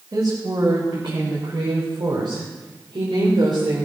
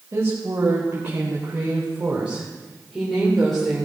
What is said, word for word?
His word became the creative force. He named those things